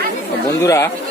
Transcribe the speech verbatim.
বন্ধুরা